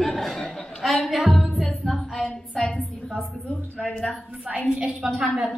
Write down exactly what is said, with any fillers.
ähm, wir haben uns jetzt noch ein zweites Lied rausgesucht, weil wir dachten, das war eigentlich echt spontan. Wir hatten